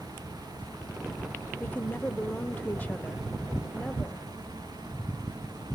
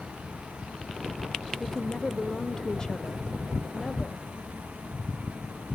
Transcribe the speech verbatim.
We can never belong to each other. Never.